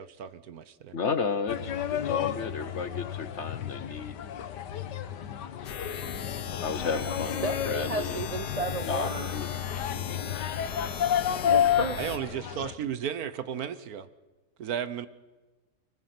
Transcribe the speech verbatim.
I was talking too much today. No, no, it's, it's all good. Everybody gets their time they need. I was having fun with Brad. I only just saw she was in here a couple minutes ago because I haven't been.